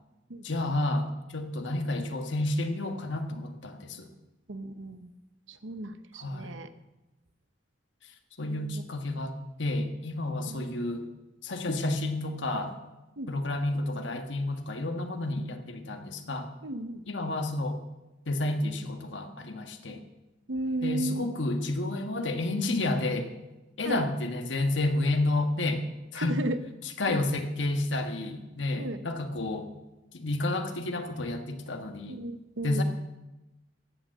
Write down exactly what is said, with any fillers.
じゃあ、ちょっと何かに挑戦してみようかなと思ったんです。おー、そうなんですはい。ね。そういうきっかけがあって、今はそういう、最初は写真とか、うん、プログラミングとかライティングとかいろんなものにやってみたんですが、うん、今はそのデザインという仕事がありまして、うん。で、すごうーん、く自分は今までエンジニアで、絵はい。だってね、全然無縁のね、機械を設計したり、ね、なんはい。かこう、理化学的なことをやってきたのに、うん、うデザインん。